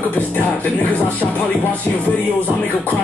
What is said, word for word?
Up his dad, the niggas I shot probably watching videos. I make up cry.